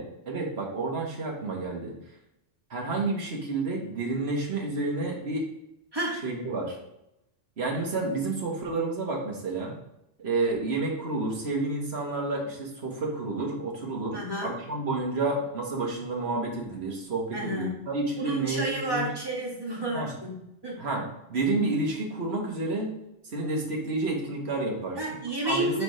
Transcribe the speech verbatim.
Evet bak oradan şey aklıma geldi. Herhangi bir şekilde derinleşme üzerine bir Heh, şey var. Yani mesela bizim sofralarımıza bak mesela. Ee, yemek kurulur, sevdiğin insanlarla işte sofra kurulur, oturulur. aha, Akşam boyunca masa başında muhabbet edilir, sohbet edilir. aha. Çay içilir, Bunun meyve çayı var, içilir. çerezi var. Ha, ha. Derin bir ilişki kurmak üzere seni destekleyici etkinlikler Heh, yaparsın. yemeğimizi Amerika